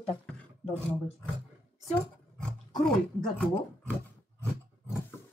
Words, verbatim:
Так должно быть. Все, крой готов.